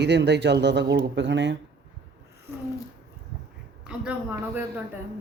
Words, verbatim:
ਦਿਨ ਦਾ ਹੀ ਚੱਲਦਾ ਤਾਂ ਗੋਲ ਗੱਪੇ ਖਾਣੇ ਆ। ਉਦਾਂ ਖਾਣੋਗੇ ਉਦਾਂ ਟਾਈਮ